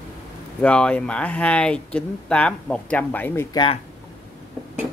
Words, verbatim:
Rồi mã hai chín tám một trăm bảy mươi k.